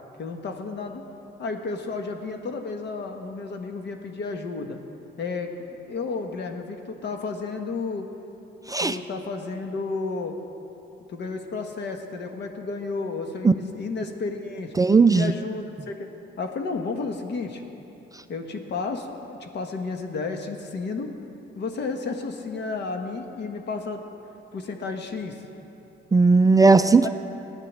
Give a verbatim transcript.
que eu não estava fazendo nada. Aí o pessoal já vinha, toda vez os meus amigos vinham pedir ajuda. É, eu, Guilherme, eu vi que tu tá fazendo, tu tá fazendo, tu ganhou esse processo, entendeu? Como é que tu ganhou? Eu sou inexperiente. Entendi. Me ajuda, não sei o que. Aí eu falei, não, vamos fazer o seguinte, eu te passo, te passo as minhas ideias, te ensino, você se associa a mim e me passa porcentagem X. Hum, é assim que...